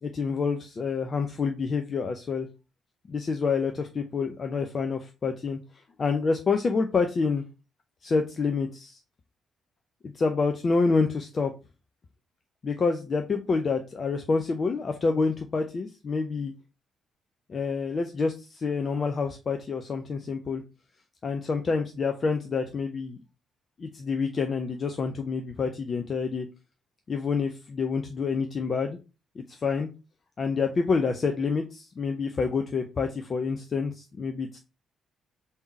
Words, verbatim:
It involves uh, harmful behavior as well. This is why a lot of people are not a fan of partying. And responsible partying sets limits. It's about knowing when to stop, because there are people that are responsible after going to parties. Maybe uh, let's just say a normal house party or something simple. And sometimes there are friends that maybe it's the weekend and they just want to maybe party the entire day, even if they won't do anything bad, it's fine. And there are people that set limits. Maybe if I go to a party, for instance, maybe it's